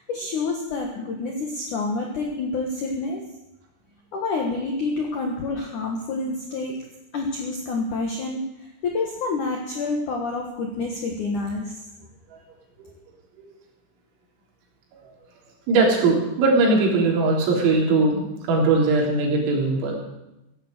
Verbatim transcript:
It shows that goodness is stronger than impulsiveness. Our ability to control harmful instincts and choose compassion reveals the natural power of goodness within us. That's true, but many people you know also fail to control their negative impulse.